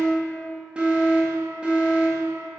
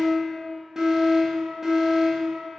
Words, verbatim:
(no speech)